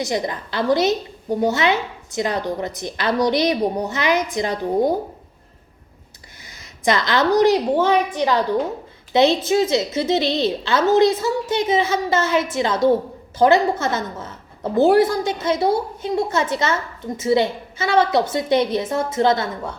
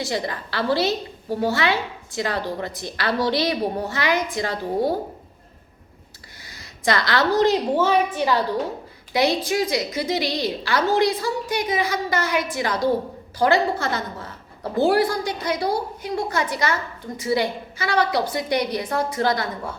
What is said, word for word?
얘들아, 아무리 뭐뭐 할지라도, 그렇지. 아무리 뭐뭐 할지라도. 자, 아무리 뭐 할지라도, they choose, 그들이 아무리 선택을 한다 할지라도 덜 행복하다는 거야. 그러니까 뭘 선택해도 행복하지가 좀 덜해. 하나밖에 없을 때에 비해서 덜하다는 거야.